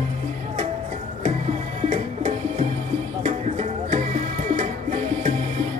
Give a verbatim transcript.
(no speech)